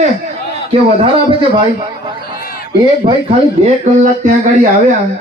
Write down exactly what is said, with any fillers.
કે વધારે આપે છે ભાઈ? એક ભાઈ ખાલી બે કલાક ત્યાં ગાડી આવ્યા